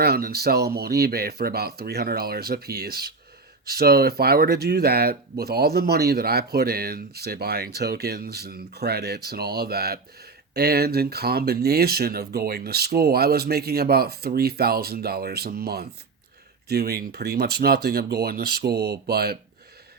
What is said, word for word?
around and sell them on eBay for about three hundred dollars a piece. So if I were to do that with all the money that I put in, say buying tokens and credits and all of that, and in combination of going to school, I was making about three thousand dollars a month, doing pretty much nothing of going to school, but